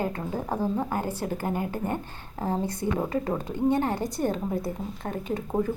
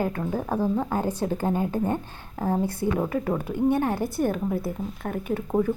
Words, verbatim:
ആയിട്ടുണ്ട്. അതൊന്ന് അരച്ചെടുക്കാനായിട്ട് ഞാൻ മിക്സിയിലോട്ട് ഇട്ട് കൊടുത്തു. ഇങ്ങനെ അരച്ച് ചേർക്കുമ്പോഴത്തേക്കും കറിക്കൊരു കൊഴു